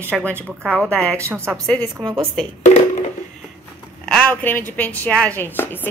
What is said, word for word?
Enxaguante bucal da Action, só pra vocês verem como eu gostei. Ah, o creme de pentear, gente. Esse